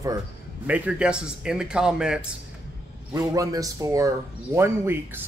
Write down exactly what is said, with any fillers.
Make your guesses in the comments. We will run this for one week.